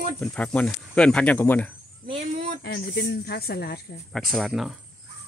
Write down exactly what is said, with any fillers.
เป็นผักมันเพื่อนผักยังกับมันอ่ะแม่มูดอันจะเป็นผักสลัดค่ะผักสลัดเนาะ